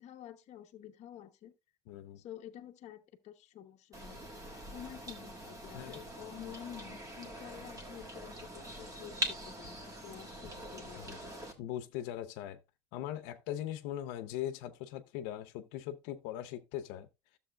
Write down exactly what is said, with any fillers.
সুবিধাও আছে, অসুবিধাও আছে। হুম, হুম। সো এটা হচ্ছে আরেক একটা সমস্যা আরকি। তোমার কি মনে হয় যে আসলে অনলাইনে টিচাররা আসলে স্টুডেন্টদের বুঝতে পারে না, ক্লাস করতে পারে না? বুঝতে যারা চায়। আমার একটা জিনিস মনে হয় যে ছাত্রছাত্রীরা সত্যি, সত্যি পড়া শিখতে চায়